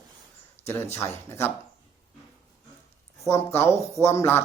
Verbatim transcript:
เจริญชัยนะครับความเก๋าความหลาก